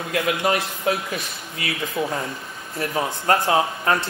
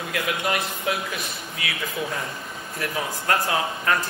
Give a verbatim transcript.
We get a nice focused view beforehand in advance. That's our anti